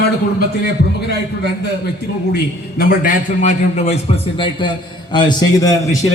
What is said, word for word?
കുടുംബത്തിലെ പ്രമുഖരായിട്ടുള്ള രണ്ട് വ്യക്തികൾ കൂടി നമ്മൾ ഡയറക്ടർ മാറ്റിട്ടുണ്ട്. വൈസ് പ്രസിഡന്റായിട്ട് ഷെയ്ദ് ഋഷി